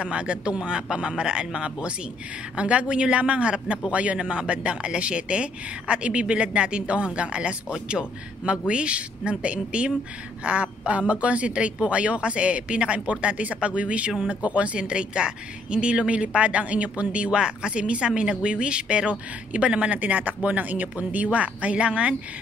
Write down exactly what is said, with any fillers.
mga gantong mga pamamaraan mga bossing. Ang gagawin nyo lamang, harap na po kayo ng mga bandang alas siyete at ibibilad natin to hanggang alas otso. Mag-wish ng taimtim, uh, uh, mag-concentrate po kayo kasi pinaka-importante sa pag-wish yung nagko-concentrate ka. Hindi lumilipad ang inyo pong diwa kasi minsan may nag-wish pero iba naman ang tinatakbo ng inyo pong diwa. Kailangan